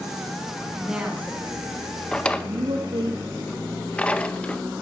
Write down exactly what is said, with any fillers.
Now, you will put